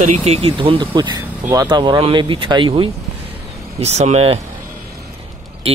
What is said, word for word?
तरीके की धुंध कुछ वातावरण में भी छाई हुई। इस समय